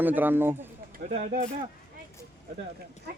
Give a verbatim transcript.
मित्रांनो